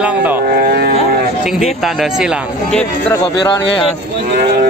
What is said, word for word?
Silang toh. Sing ditanda silang. Nggih, rego piro niki, Mas?